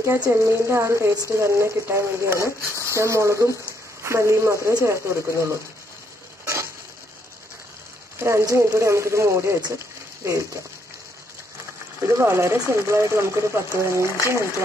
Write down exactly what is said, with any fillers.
ആ ചെമ്മീൻ്റെ ആ ഒരു ടേസ്റ്റ് തന്നെ കിട്ടാൻ വേണ്ടിയാണ് ഞാൻ മുളകും മല്ലിയും മാത്രമേ ചേർത്ത് കൊടുക്കുന്നുള്ളൂ. ഒരു അഞ്ച് മിനിറ്റ് കൂടി നമുക്കിത് മൂടി വെച്ച് വേവിക്കാം. ഇത് വളരെ സിമ്പിളായിട്ട് നമുക്കൊരു പത്ത് പതിനഞ്ച് മിനിറ്റ്